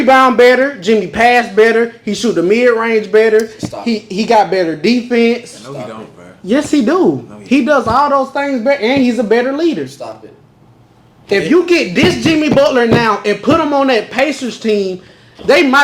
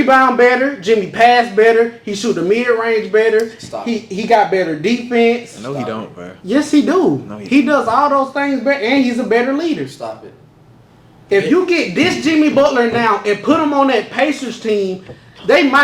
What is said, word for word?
rebound better. Jimmy passed better. He shoot the mid range better. Stop. He he got better defense. No, Stop he don't, bro. Yes, he do. No, he, he does all those things better, and he's a better leader. Stop it. If you get this Jimmy Butler now and put him on that Pacers team, they might.